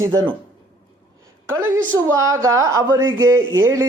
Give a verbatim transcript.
ಕಳುಹಿಸುವಾಗ ಅವರಿಗೆ ಹೇಳಿ